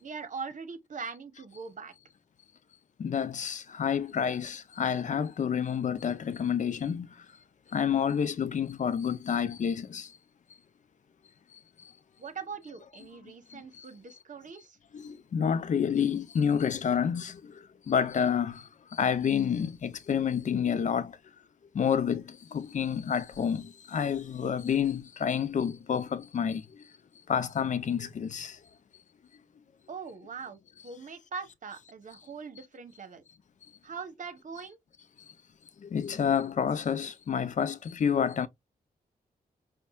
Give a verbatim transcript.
We are already planning to go back. That's high price. I'll have to remember that recommendation. I'm always looking for good Thai places. What about you? Any recent food discoveries? Not really new restaurants, but uh, I've been experimenting a lot more with cooking at home. I've uh, been trying to perfect my pasta making skills. Oh, wow. Homemade pasta is a whole different level. How's that going? It's a process. My first few attempts